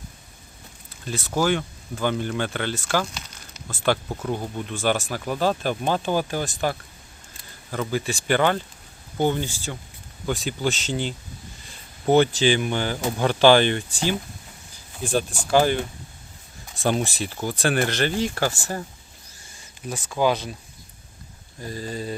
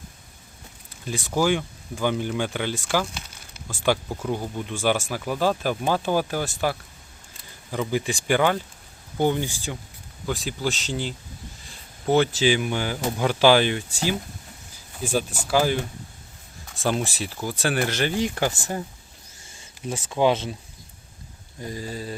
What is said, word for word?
ліскою, два міліметри ліска. Ось так по кругу буду зараз накладати, обматувати ось так, робити спіраль повністю по всій площині. Потім обгортаю цим і затискаю саму сітку. Оце нержавійка, все для скважин.